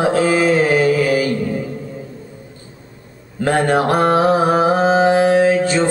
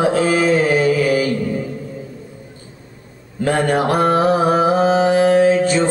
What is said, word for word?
منع